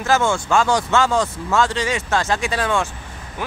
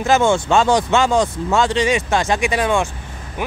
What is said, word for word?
Entramos, vamos, vamos, madre de estas, aquí tenemos